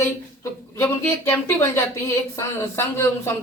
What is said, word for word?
तो जब उनकी एक कमेटी बन जाती है, एक संघ